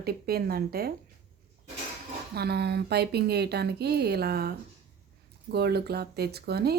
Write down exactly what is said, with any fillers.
tip ఏంటంటే మనం piping వేయటానికి ఇలా గోల్డ్ క్లాత్ తెచ్చుకొని